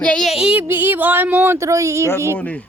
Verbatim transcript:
อย่าอย่าอีบอย่าอีบออยโมนตรอยอย่าอีบ